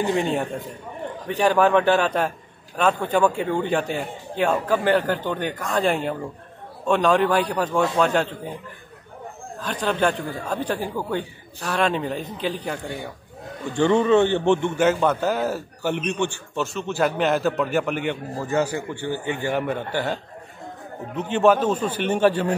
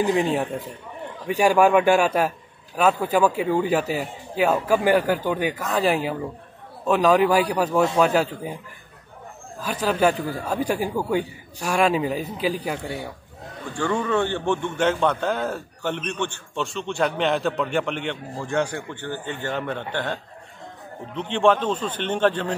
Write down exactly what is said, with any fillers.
नींद भी नहीं आता है, बेचारे बार बार डर आता है, रात को चमक के भी उड़ जाते हैं कि कब मेरा घर तोड़ दे, कहाँ जाएंगे हम लोग। और नावरी भाई के पास बहुत बार जा चुके हैं, हर तरफ जा चुके हैं, अभी तक इनको कोई सहारा नहीं मिला। इनके लिए क्या करेंगे आप? तो जरूर ये बहुत दुखदायक बात है। कल भी कुछ परसों कुछ आदमी आए थे परजापल्ली के मोजा से, कुछ एक जगह में रहते हैं। दुख की बात है, उसको सीलिंग का जमीन